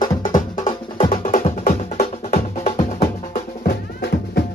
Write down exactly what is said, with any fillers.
(no speech)